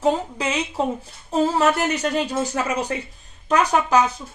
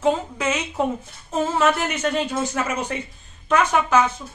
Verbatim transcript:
com bacon. Uma delícia, gente. Vou ensinar pra vocês passo a passo